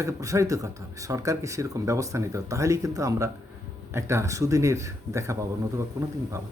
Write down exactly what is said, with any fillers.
তাকে প্রসারিত করতে হবে, সরকারকে সেরকম ব্যবস্থা নিতে হবে, তাহলেই কিন্তু আমরা একটা সুদিনের দেখা পাবো, নতুবা কোনো দিন পাবো।